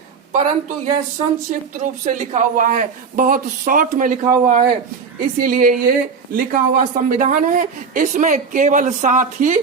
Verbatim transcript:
परंतु यह संक्षिप्त रूप से लिखा हुआ है, बहुत शॉर्ट में लिखा हुआ है, इसीलिए ये लिखा हुआ संविधान है। इसमें केवल सात ही